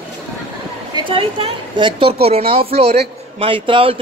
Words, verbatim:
¿Qué chavista es? Héctor Coronado Flores, magistrado del